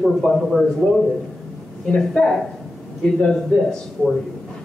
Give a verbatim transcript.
where bundler is loaded, in effect, it does this for you.